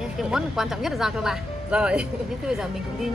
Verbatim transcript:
Cái món quan trọng nhất là giao cho bà. Rồi, thế bây giờ mình cùng đi.